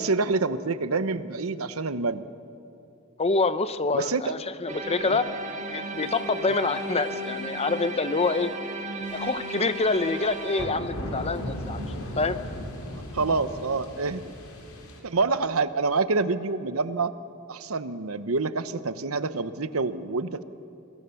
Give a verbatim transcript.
بس رحله ابو تريكه جاي من بعيد عشان المجد. هو بص هو بس انا شايف ان ابو تريكه ده بيطبطب دايما على الناس، يعني عارف انت اللي هو ايه اخوك الكبير كده اللي يجي لك ايه يا عم انت زعلان ما تزعلش، فاهم؟ خلاص اه ايه. طب ما اقول لك على حاجه، انا معايا كده فيديو مجمع احسن، بيقول لك احسن خمسين هدف لابو تريكه و... وانت